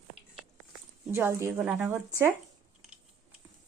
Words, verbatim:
জল দিয়ে গোলানো হচ্ছে।